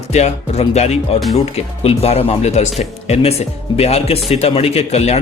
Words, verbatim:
हत्या, रंगदारी और लूट के कुल बारह मामले दर्ज थे। इनमें से बिहार के सीतामढ़ी के कल्याण